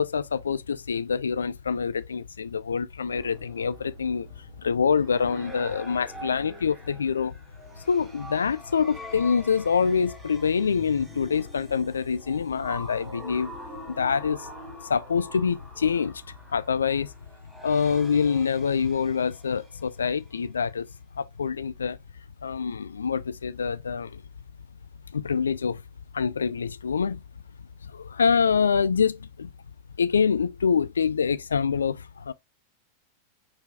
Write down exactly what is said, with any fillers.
are supposed to save the heroines from everything, save the world from everything. Everything revolve around the masculinity of the hero. So that sort of things is always prevailing in today's contemporary cinema, and I believe that is supposed to be changed. Otherwise, uh, we'll never evolve as a society that is upholding the um, what to say the the privilege of unprivileged women. So, uh, just again to take the example of uh,